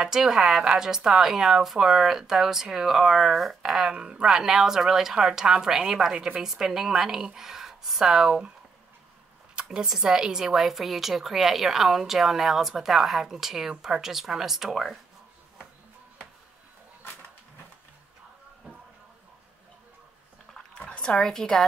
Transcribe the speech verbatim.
I do have. I just thought, you know, for those who are, um, right now is a really hard time for anybody to be spending money. So this is an easy way for you to create your own gel nails without having to purchase from a store. Sorry if you guys